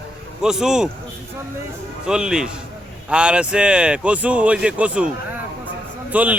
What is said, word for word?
কচু চল্লিশ আর আছে কচু ওই যে কচু চল্লিশ